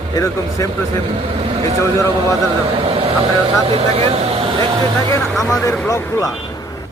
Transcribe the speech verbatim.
এরকম same to same এই Saudi আরব বাজার যাবে। আপনারা সাথেই থাকেন, দেখতে থাকেন আমাদের ব্লগগুলা।